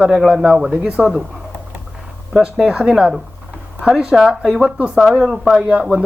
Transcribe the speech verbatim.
ಕಾರ್ಯಗಳನ್ನು ಒದಗಿಸೋದು. ಪ್ರಶ್ನೆ ಹದಿನಾರು. ಹರೀಶ ಐವತ್ತು ಸಾವಿರ ರೂಪಾಯಿಯ ಒಂದು